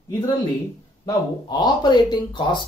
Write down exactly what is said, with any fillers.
ಇದರಲ್ಲಿ ನಾವು operating cost